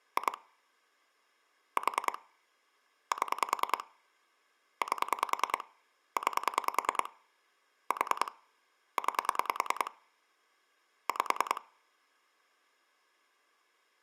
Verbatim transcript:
(no speech)